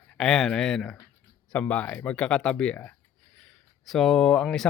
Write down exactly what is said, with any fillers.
Ayan, ayan, oh, sambahay magkakatabi, ah. So, ang isang